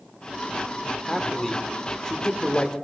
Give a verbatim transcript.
Happily, she took the right